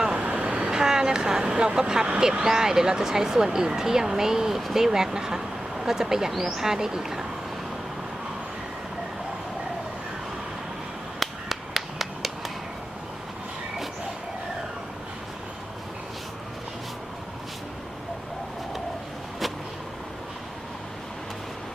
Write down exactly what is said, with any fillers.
ผ้านะคะเราก็พับเก็บได้เดี๋ยวเราจะใช้ส่วนอื่นที่ยังไม่ได้แว็กนะคะก็จะประหยัดเนื้อผ้าได้อีกค่ะ